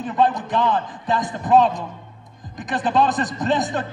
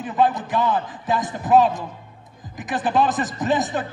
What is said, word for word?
You're right with God. That's the problem. Because the Bible says, blessed are